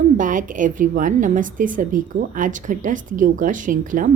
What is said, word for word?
Welcome back everyone. नमस्ते सभी को। आज घटस्थ योगा श्रृंखला